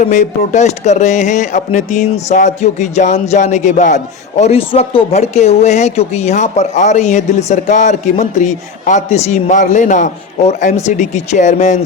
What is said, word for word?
में प्रोटेस्ट कर रहे हैं अपने तीन साथियों की जान जाने के बाद, और इस वक्त वो भड़के हुए हैं क्योंकि यहाँ पर आ रही हैं दिल्ली सरकार की मंत्री आतिशी मारलेना और एमसीडी की चेयरमैन